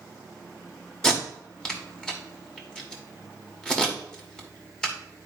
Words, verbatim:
(no speech)